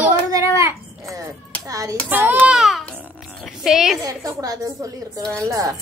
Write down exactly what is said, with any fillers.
Sorry sorry chase எடுக்க கூடாதுன்னு சொல்லி இருக்கறேன்ல.